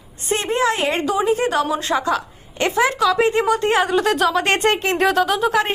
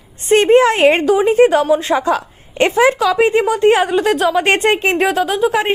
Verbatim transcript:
CBI এর দুর্নীতি দমন শাখা এফআইআর কপি ইতিমধ্যেই আদালতে জমা দিয়েছে কেন্দ্রীয় তদন্তকারী